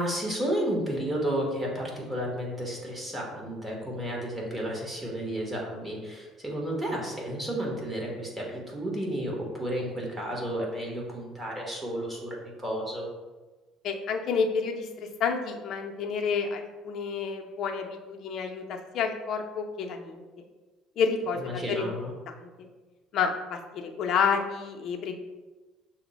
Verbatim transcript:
Ma se sono in un periodo che è particolarmente stressante, come ad esempio la sessione di esami, secondo te ha senso mantenere queste abitudini oppure in quel caso è meglio puntare solo sul riposo? Beh, anche nei periodi stressanti mantenere alcune buone abitudini aiuta sia il corpo che la mente. Il riposo è davvero Immaginavo. importante, ma pasti regolari e brevi